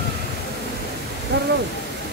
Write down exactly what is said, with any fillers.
Carlos.